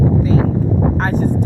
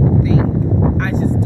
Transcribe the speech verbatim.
thing. I just